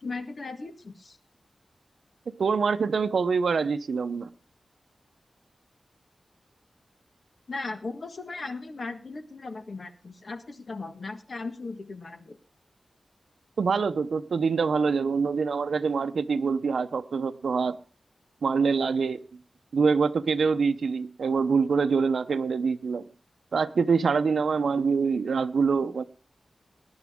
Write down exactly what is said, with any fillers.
মার খেতে রাজি আছিস? তোর মার খেতে আমি কবেই বা রাজি ছিলাম না। না, অন্য সময় আমি মার দিলে তুমি আমাকে মারতিস, আজকে সেটা হবে না, আজকে আমি শুরু থেকে মারবো। তো ভালো, তো তোর তো দিনটা ভালো যাবে। অন্যদিন আমার কাছে মার খেতেই বলতি হাত শক্ত শক্ত হাত, মারলে লাগে। দু একবার তো কেঁদেও দিয়েছিলি, একবার ভুল করে জোরে নাকে মেরে দিয়েছিলাম। তো আজকে তুই সারাদিন আমায় মারবি ওই রাগগুলো, মানে